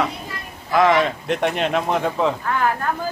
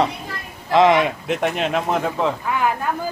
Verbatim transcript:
Ah, dia tanya nama siapa? Ah, nama